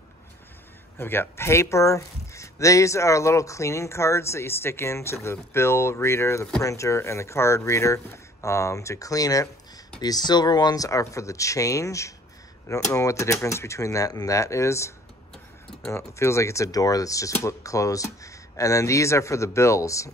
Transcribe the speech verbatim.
We've got paper. These are little cleaning cards that you stick into the bill reader, the printer, and the card reader um, to clean it. These silver ones are for the change. I don't know what the difference between that and that is. Uh, it feels like it's a door that's just flipped closed. And then these are for the bills.